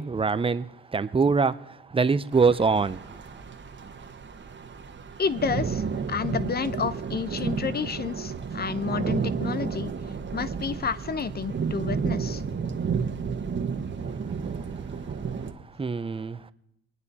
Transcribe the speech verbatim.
ramen, tempura, the list goes on. It does, and the blend of ancient traditions and modern technology must be fascinating to witness. Hmm.